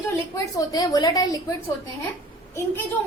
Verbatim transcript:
जो लिक्विड्स होते हैं, वोलेटाइल लिक्विड्स होते हैं, इनके जो